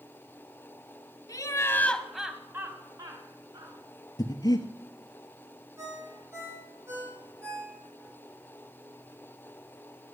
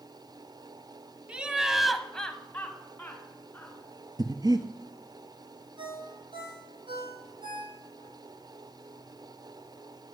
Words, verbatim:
(no speech)